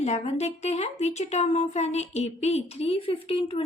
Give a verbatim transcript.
eleven देखते हैं, which term of N A P three fifteen